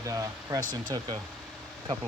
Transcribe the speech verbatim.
Uh, Preston took a couple